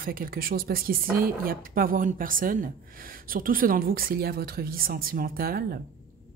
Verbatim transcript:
fait quelque chose parce qu'ici, il y a peut pas avoir une personne, surtout ceux d'entre vous que c'est lié à votre vie sentimentale.